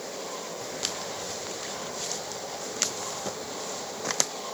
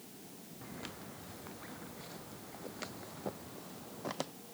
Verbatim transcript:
(no speech)